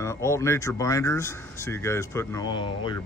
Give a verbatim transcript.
Uh, alt nature binders. See you guys putting all, all your